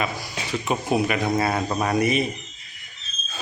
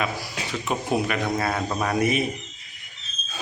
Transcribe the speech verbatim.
ครับชุดควบคุมการทำงานประมาณนี้